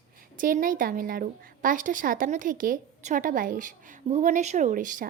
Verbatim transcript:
চেন্নাই তামিলনাড়ু পাঁচটা সাতান্ন থেকে ছটা বাইশ, ভুবনেশ্বর উড়িষ্যা